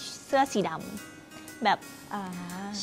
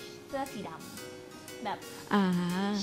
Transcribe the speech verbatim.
เสื้อสีดำแบบอ่า